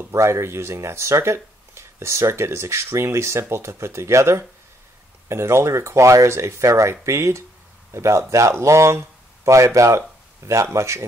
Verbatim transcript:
brighter using that circuit. The circuit is extremely simple to put together, and it only requires a ferrite bead about that long by about that much in